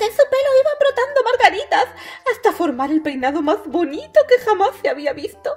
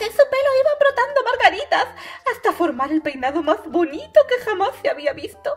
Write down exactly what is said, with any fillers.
De su pelo iban brotando margaritas hasta formar el peinado más bonito que jamás se había visto.